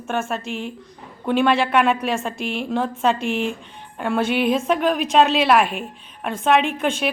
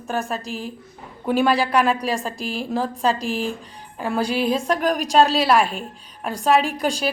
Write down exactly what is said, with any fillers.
त्रासाठी, कुणी माझ्या कानातल्यासाठी, नथसाठी, म्हणजे हे सगळं विचारलेलं आहे. आणि साडी कशी